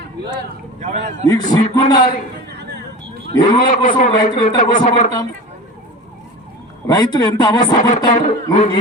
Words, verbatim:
నీకు సిగ్గుండాలి. ఎరువుల కోసం రైతులు ఎంత అవస్థపడతారు, రైతులు ఎంత అవస్థపడతారు. నువ్వు